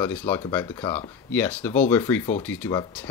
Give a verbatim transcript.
I dislike about the car. Yes, the Volvo three forties do have